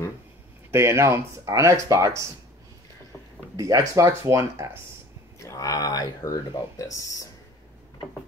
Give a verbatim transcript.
they announced on Xbox the Xbox One S. Ah, I heard about this.